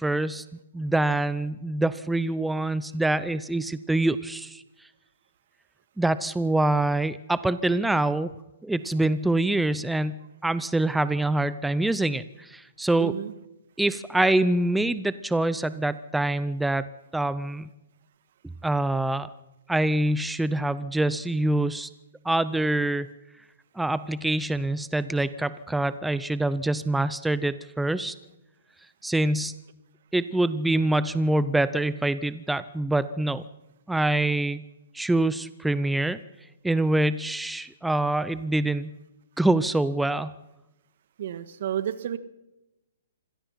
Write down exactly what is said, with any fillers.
first than the free ones that is easy to use. That's why up until now, it's been two years and I'm still having a hard time using it. So Mhm. if I made the choice at that time that um, uh, I should have just used other uh, application instead, like CapCut, I should have just mastered it first, since it would be much more better if I did that. But no, I choose Premiere, in which uh, it didn't go so well. Yeah, so that's the